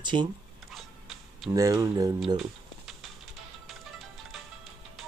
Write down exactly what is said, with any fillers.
No, no, no.